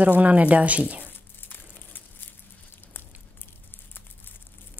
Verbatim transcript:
zrovna nedaří.